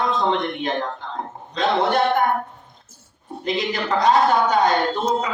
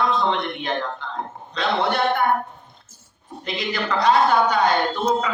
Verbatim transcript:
समझ लिया जाता है, भ्रम हो जाता है। लेकिन जब प्रकाश आता है तो वो